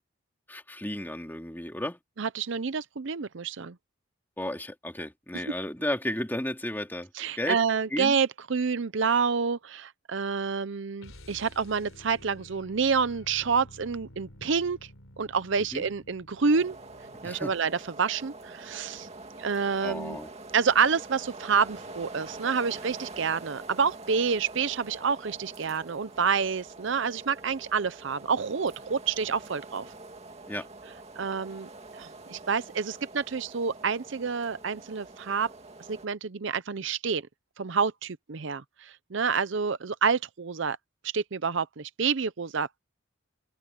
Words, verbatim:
F Fliegen an irgendwie, oder? Hatte ich noch nie das Problem mit, muss ich sagen. Boah, ich okay, ne, al ja, okay, gut, dann erzähl weiter. Gelb, Äh, grün? gelb, grün, blau. Ähm, ich hatte auch mal 'ne Zeit lang so Neon-Shorts in in pink und auch welche Mhm. in in grün. Die habe ich aber leider verwaschen. Ähm, Oh. also alles, was so farbenfroh ist, ne, habe ich richtig gerne. Aber auch beige. Beige habe ich auch richtig gerne und weiß, ne? Also, ich mag eigentlich alle Farben. Auch rot. Rot stehe ich auch voll drauf. Ja. Ähm, ich weiß also, es gibt natürlich so einzige einzelne Farbsegmente, die mir einfach nicht stehen, vom Hauttypen her, ne? Also, so Altrosa steht mir überhaupt nicht. Babyrosa